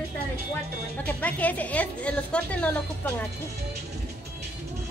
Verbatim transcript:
Esta de cuatro. Lo que pasa es que ese, es, los cortes no lo ocupan aquí.